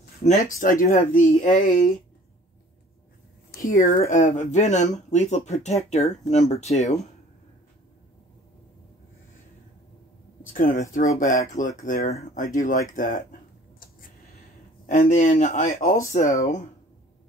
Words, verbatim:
Next, I do have the A here of Venom Lethal Protector number two. It's kind of a throwback look there. I do like that. And then I also